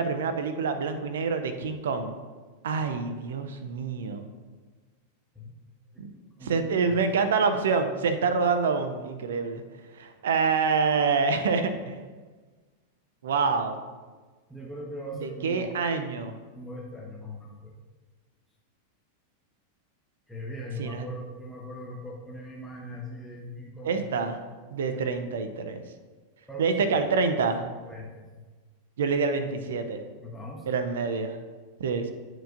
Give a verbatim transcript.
La primera película blanco y negro de King Kong. Ay, Dios mío. Se, eh, me encanta la opción. Se está rodando aún. Increíble. Eh... wow. Yo creo que va a ser. ¿De qué año? Como de este año, no me acuerdo. Qué bien. Sí, yo, me acuerdo, yo me acuerdo que poner mi imagen así de King Kong. Esta, de treinta y tres. ¿Le diste que al treinta? Yo le di al veintisiete. Pues vamos. Era el medio. Sí.